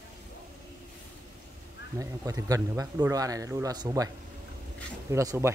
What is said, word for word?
Đấy, em quay thật gần cho bác. Đôi loa này là đôi loa số bảy. Đôi loa số bảy.